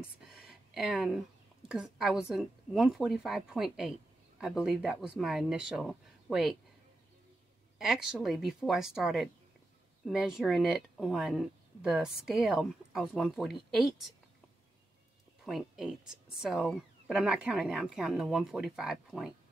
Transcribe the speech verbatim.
And because I was in one forty-five point eight, I believe that was my initial weight. Actually, before I started measuring it on the scale, I was one forty-eight point eight. So, but I'm not counting that. I'm counting the one forty-five point